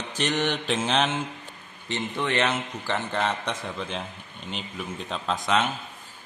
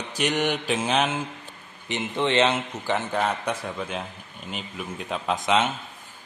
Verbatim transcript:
kecil dengan pintu yang bukan ke atas sahabat ya. Ini belum kita pasang.